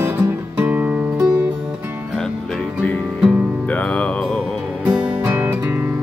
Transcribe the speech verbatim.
and lay me down.